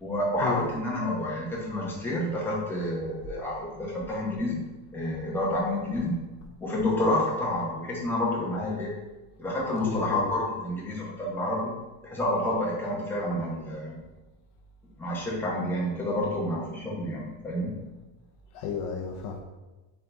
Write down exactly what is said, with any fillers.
وحاولت ان انا يعني جت في الماجستير دخلت آه، دخلتها انجليزي، آه، اداره اعمال انجليزي. وفي الدكتوراه خدتها عربي، بحيث ان انا برضه يبقى معايا الايه، يبقى خدت المصطلحات برضه بالانجليزي وخدتها بالعربي، بحيث اقدر اطبق الكلام ده فعلا مع ال- مع الشركه عندي يعني، وكده برضه مع في الشغل يعني، فاهمني؟ ايوه ايوه فاهم.